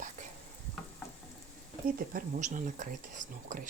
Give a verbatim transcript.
Так. І тепер можна накрити знову кришкою.